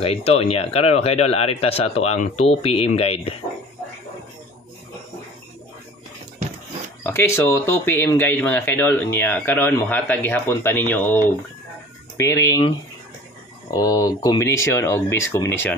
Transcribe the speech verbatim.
Kaito niya. Karon mga kaidol, arita sa ato ang two P M guide. Okay, so two P M guide mga kaidol niya. Karon mohatag gihapon pa ninyo og pairing o combination o base combination.